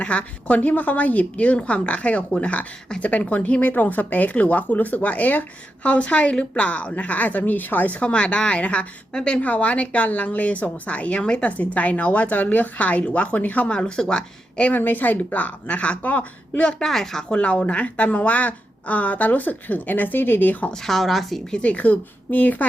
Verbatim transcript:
นะคะคนที่มาเข้ามาหยิบยื่นความรักให้กับคุณนะคะอาจจะเป็นคนที่ไม่ตรงสเปคหรือว่าคุณรู้สึกว่าเอ๊ะเขาใช่หรือเปล่านะคะอาจจะมีช้อยส์เข้ามาได้นะคะมันเป็นภาวะในการลังเลสงสัยยังไม่ตัดสินใจเนาะว่าจะเลือกใครหรือว่าคนที่เข้ามารู้สึกว่าเอ๊ะมันไม่ใช่หรือเปล่านะคะก็เลือกได้ค่ะคนเรานะแต่มาว่าเอ่อแต่รู้สึกถึง energy ดีๆของชาวราศีพิจิกคือมี